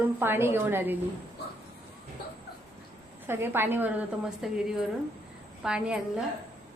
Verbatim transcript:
पाणी घेऊन आलेली, सगळे पाणी भरत होतं मस्त विहिरीवरून पाणी आणलं